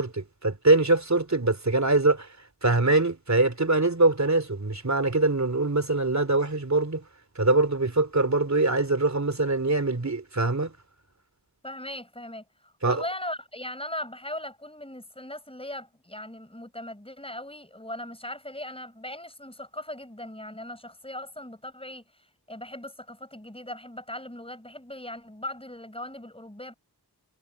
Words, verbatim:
صورتك، فالتاني شاف صورتك بس كان عايز رأ- فهماني؟ فهي بتبقى نسبة وتناسب، مش معنى كده انه نقول مثلا لا ده وحش برضه، فده برضه بيفكر برضه ايه، عايز الرقم مثلا يعمل بيه، فاهمة؟ فهماك فهماك. ف والله انا يعني انا بحاول اكون من الس- الناس اللي هي يعني متمدنه قوي، وانا مش عارفه ليه، انا باني مثقفه جدا، يعني انا شخصيه اصلا بطبعي بحب الثقافات الجديده، بحب اتعلم لغات، بحب يعني بعض الجوانب الاوروبيه